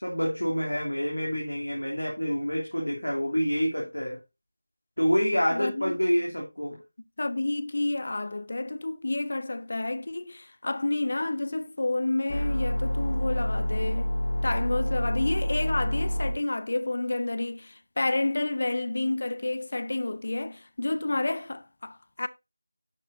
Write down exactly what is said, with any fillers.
सब बच्चों में है, मेरे में भी नहीं है। मैंने अपने रूममेट्स को देखा है, वो भी यही करते हैं। तो वही आदत वही पड़ गई है सबको। सभी की ये आदत है। तो तू ये कर सकता है कि अपनी ना जैसे फोन में, या तो तू वो लगा दे, टाइमर्स लगा दे। ये एक आती है सेटिंग, आती है फोन के अंदर ही, पेरेंटल वेलबींग करके एक सेटिंग होती है, जो तुम्हारे